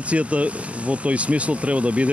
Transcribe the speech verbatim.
Вот тој смисол треба да биде